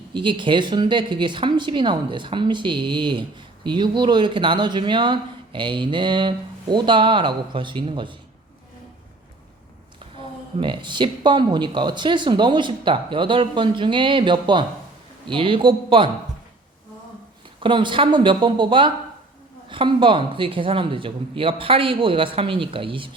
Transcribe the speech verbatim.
이게 개수인데 그게 삼십이 나온대. 삼십. 육으로 이렇게 나눠주면 A는 오다 라고 구할 수 있는 거지. 그다음에 십 번 보니까 칠 승 너무 쉽다. 여덟 번 중에 몇 번? 일곱 번. 그럼 삼은 몇 번 뽑아? 한 번. 그렇게 계산하면 되죠. 그럼 얘가 팔이고 얘가 삼이니까 이십삼.